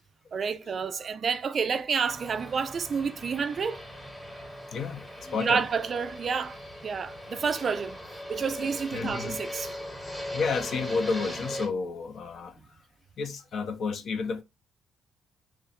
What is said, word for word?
Oracles. And then, okay, let me ask you, have you watched this movie three hundred? Yeah, spot Gerard on. Butler? Yeah, yeah. The first version, which was released in Mm, two thousand six. yeah, I've seen both the versions. So uh, yes, uh, the first, even the